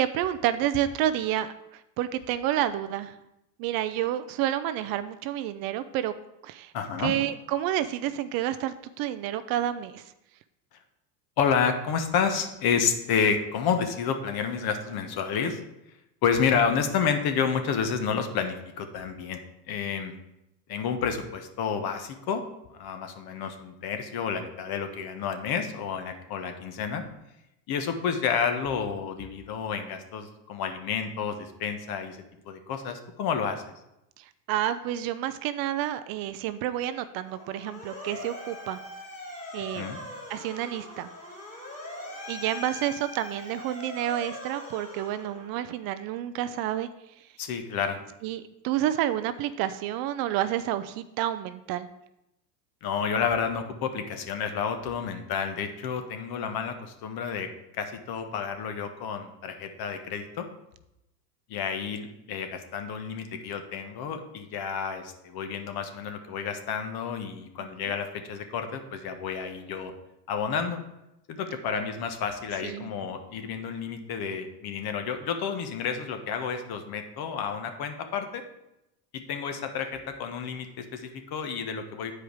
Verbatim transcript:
Quería preguntar desde otro día, porque tengo la duda. Mira, yo suelo manejar mucho mi dinero, pero Ajá. ¿qué, cómo decides en qué gastar tú tu dinero cada mes? Hola, ¿cómo estás? Este, ¿cómo decido planear mis gastos mensuales? Pues mira, honestamente yo muchas veces no los planifico tan bien. Em, tengo un presupuesto básico, ah, más o menos un tercio o la mitad de lo que gano al mes o la, o la quincena. Y eso pues ya lo divido en gastos como alimentos, despensa y ese tipo de cosas. ¿Tú cómo lo haces? Ah, pues yo más que nada eh, siempre voy anotando, por ejemplo, qué se ocupa, eh, Ujú. así una lista. Y ya en base a eso también dejo un dinero extra porque, bueno, uno al final nunca sabe Sí, claro. si tú usas alguna aplicación o lo haces a hojita o mental. No, yo la verdad no ocupo aplicaciones, lo hago todo mental. De hecho, tengo la mala costumbre de casi todo pagarlo yo con tarjeta de crédito y ahí eh, gastando un límite que yo tengo y ya este, voy viendo más o menos lo que voy gastando y cuando llega las fechas de corte, pues ya voy ahí yo abonando. Siento que para mí es más fácil ahí Sí. como ir viendo un límite de mi dinero. Yo, yo todos mis ingresos lo que hago es los meto a una cuenta aparte y tengo esa tarjeta con un límite específico y de lo que voy